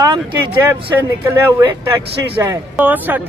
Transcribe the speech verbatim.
आम की जेब से निकले हुए टैक्सीज है। हो सकता